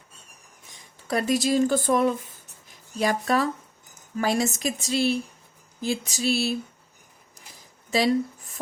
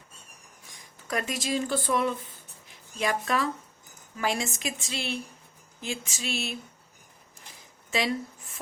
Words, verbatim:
कर दीजिए इनको सॉल्व। ये आपका माइनस के थ्री, ये थ्री, देन